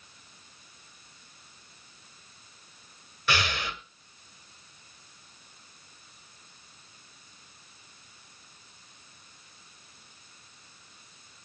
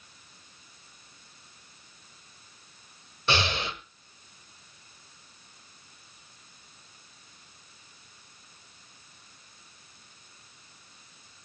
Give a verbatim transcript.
(no speech)